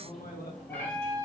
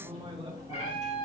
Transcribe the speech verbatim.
On my left breast.